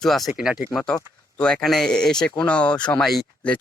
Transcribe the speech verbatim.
কিচ্ছু আছে কিনা ঠিক মতো। তো এখানে এসে কোনো সময়